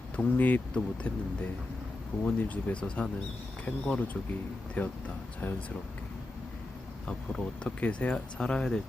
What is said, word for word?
독립도 못했는데 부모님 집에서 사는 캥거루족이 되었다. 자연스럽게. 앞으로 어떻게 세, 살아야 될지